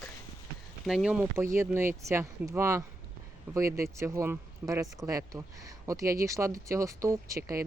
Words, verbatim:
на ньому поєднується два види цього бересклету. От я дійшла до цього стовпчика і